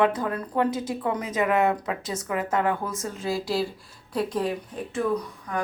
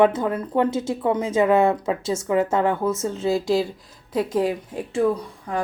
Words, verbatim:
আর ধরেন কোয়ান্টিটি কমে যারা পারচেস করে তারা হোলসেল রেটের থেকে একটু